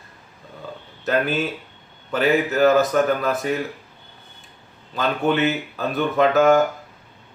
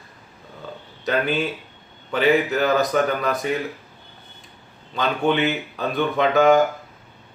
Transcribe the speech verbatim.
त्यांनी पर्यायी रस्ता त्यांना असेल मानकोली, अंजूर फाटा,